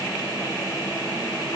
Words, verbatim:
(no speech)